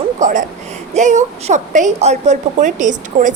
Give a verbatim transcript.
করার। যাই হোক, সবটাই অল্প অল্প করে টেস্ট করেছি।